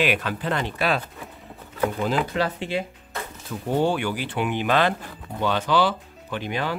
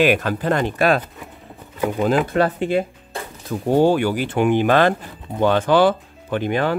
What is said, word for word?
간편하니까 요거는 플라스틱에 두고 여기 종이만 모아서 버리면